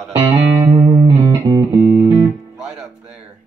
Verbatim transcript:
Right up there.